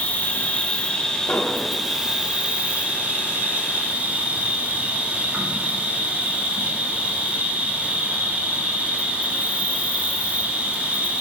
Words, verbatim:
(no speech)